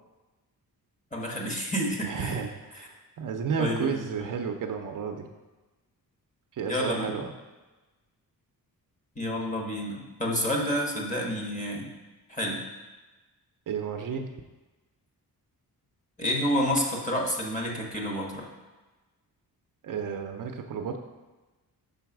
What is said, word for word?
الله يخليك. عايزين نعمل طيب، كويز حلو كده المرة دي، في أسئلة يلا بينا. حلوة. يلا بينا. طب السؤال ده صدقني حلو. ايه وريني. ايه هو مسقط رأس الملكة كليوباترا؟ آه، ملكة كليوباترا.